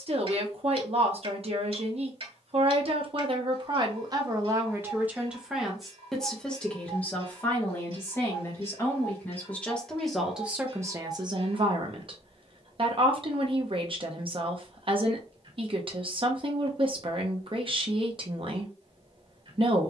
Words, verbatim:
Still we have quite lost our dear Eugenie, for I doubt whether her pride will ever allow her to return to France. He could sophisticate himself finally into saying that his own weakness was just the result of circumstances and environment. That often when he raged at himself, as an egotist, something would whisper ingratiatingly, "No,